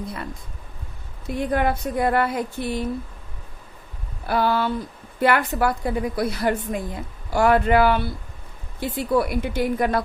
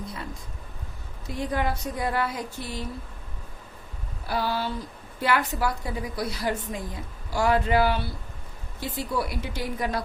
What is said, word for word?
Hand. तो ये card आपसे कह रहा है कि आम, प्यार से बात करने में कोई हर्ज नहीं है और आम, किसी को एंटरटेन करना